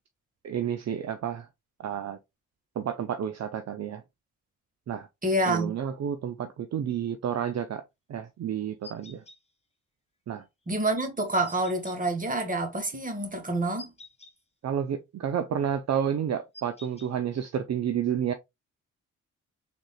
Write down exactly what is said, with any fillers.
ini sih, apa, eee, tempat-tempat wisata kali ya. Nah, Iya. sebelumnya aku tempatku itu di Toraja, Kak, ya, di Toraja. Nah, Gimana tuh, Kak, kalau di Toraja ada apa sih yang terkenal? kalau ki Kakak pernah tahu ini nggak, patung Tuhan Yesus tertinggi di dunia?